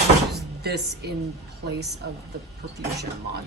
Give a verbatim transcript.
use this in place of the perfusion module.